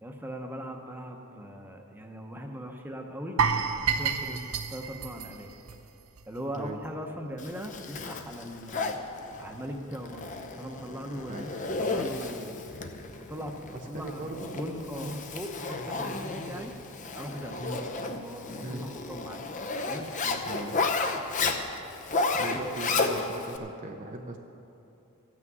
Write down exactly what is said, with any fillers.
يا اسطى انا بلعب بلعب يعني لو واحد ما بيعرفش يلعب قوي سيطر على عليه، اللي هو اول حاجه اصلا بيعملها يفتح على على الملك بتاعه. انا بطلع له بطلع بطلع جول اه فوق يعني اروح ده